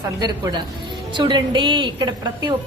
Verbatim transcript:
అందరు కూడా చూడండి ఇక్కడ ప్రతి ఒక్క